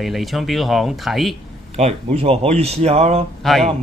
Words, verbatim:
嚟昌表行睇。係，冇錯，可以試下咯。係。